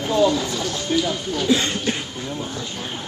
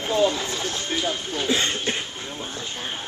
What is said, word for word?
Go.